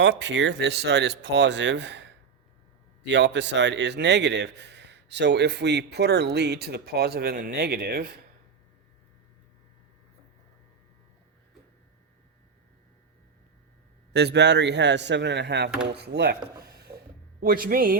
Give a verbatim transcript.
Up here, this side is positive, the opposite side is negative. So if we put our lead to the positive and the negative, this battery has seven and a half volts left, which means